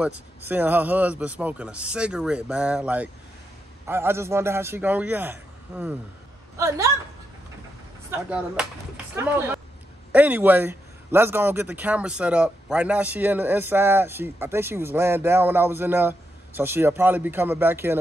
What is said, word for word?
But seeing her husband smoking a cigarette, man, like, I, I just wonder how she gonna react. Hmm. Enough. Stop. I got enough. Come on, man. Anyway, let's go and get the camera set up. Right now, she in the inside. She, I think she was laying down when I was in there, so she'll probably be coming back here in